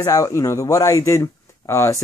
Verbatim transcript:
out, you know, the, what I did uh,